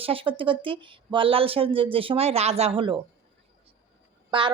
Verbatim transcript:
বিশ্বাস করতে করতে বল্লাল সেন যে সময় রাজা হলো, বারো